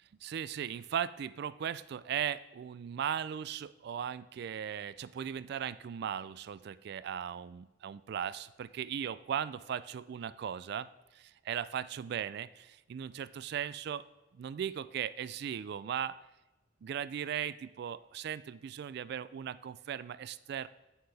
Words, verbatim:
Sì, sì, infatti però questo è un malus o anche cioè può diventare anche un malus oltre che a un a un plus, perché io quando faccio una cosa e la faccio bene, in un certo senso non dico che esigo, ma gradirei tipo sento il bisogno di avere una conferma ester